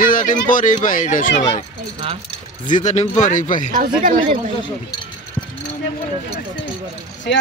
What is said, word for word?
জিতা team পরেই পায় এটা সবাই জিতা টিম পরেই পায়